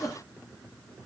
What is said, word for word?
(no speech)